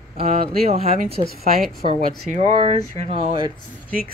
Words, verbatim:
Uh, Leo, having to fight for what's yours, you know, it speaks